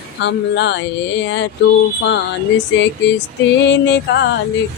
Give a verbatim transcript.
हम लाए हैं तूफान से किश्ती निकाल